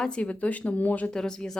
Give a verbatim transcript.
ви точно можете розв'язати.